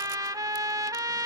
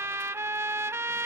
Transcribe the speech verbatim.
(no speech)